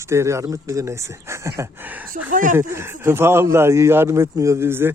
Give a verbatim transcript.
İsteyerek yardım etmedi neyse. Şaka yaptın. Vallahi yardım etmiyor bize.